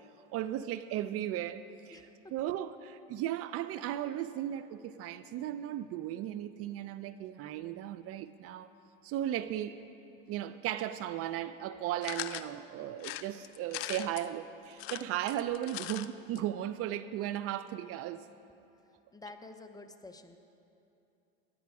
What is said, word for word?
almost like everywhere. So yeah, I mean, I always think that okay, fine, since I'm not doing anything and I'm like lying down right now, so let me, you know, catch up someone and a call and you know, uh, just uh, say hi, hello. But hi, hello will go, go on for like two and a half, three hours. That is a good session.